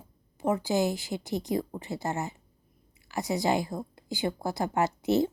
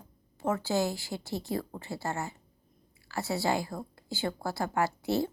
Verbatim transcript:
পর্যায়ে সে ঠিকই উঠে দাঁড়ায়। আচ্ছা যাই হোক, এসব কথা বাদ দিয়ে